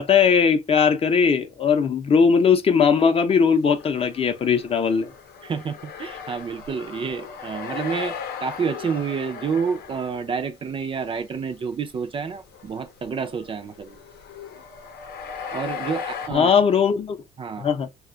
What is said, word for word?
पता है प्यार करे। और ब्रो मतलब उसके मामा का भी रोल बहुत तगड़ा किया है परेश रावल ने। हाँ बिल्कुल ये अ, मतलब ये काफी अच्छी मूवी है, जो डायरेक्टर ने या राइटर ने जो भी सोचा है ना, बहुत तगड़ा सोचा है मतलब। और जो अ, हाँ ब्रो मतलब। हाँ हाँ हाँ।